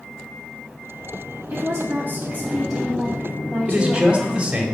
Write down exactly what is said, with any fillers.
It was about six feet in length by It is two just the same